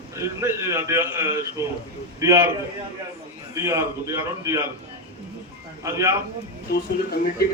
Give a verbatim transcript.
इसको D R D R D R D R अब आप